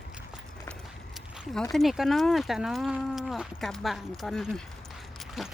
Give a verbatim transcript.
เอาท่านี้ก็เนาะจ้ะเนาะกลับบ้านก่อน